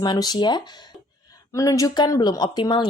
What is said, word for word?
manusia menunjukkan belum optimalnya